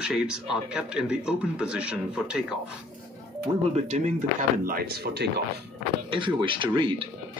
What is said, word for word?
shades are kept in the open position for takeoff. We will be dimming the cabin lights for takeoff. If you wish to read,